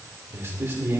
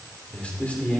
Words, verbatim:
This is the